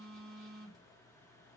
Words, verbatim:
(no speech)